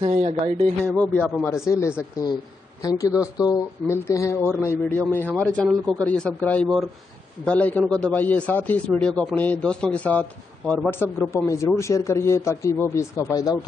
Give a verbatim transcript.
हैं या गाइडें हैं वो भी आप हमारे से ले सकते हैं। थैंक यू दोस्तों, मिलते हैं और नई वीडियो में। हमारे चैनल को करिए सब्सक्राइब और बेल आइकन को दबाइए। साथ ही इस वीडियो को अपने दोस्तों के साथ और व्हाट्सएप ग्रुपों में ज़रूर शेयर करिए ताकि वो भी इसका फ़ायदा उठाएं।